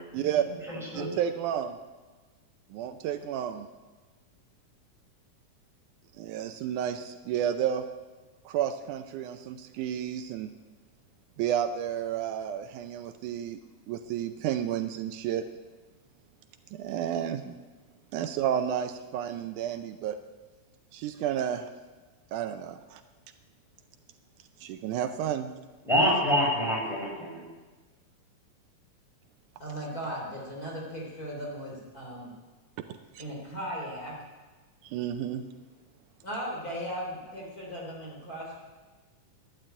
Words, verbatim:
Yeah, didn't take long. Won't take long. Yeah, some nice, yeah, they'll cross country on some skis and be out there uh, hanging with the with the penguins and shit. And that's all nice, fine and dandy, but she's gonna, I don't know. She can have fun. Oh my God, there's another picture of them with, um, in a kayak. Mm-hmm. Oh, they have pictures of them in cross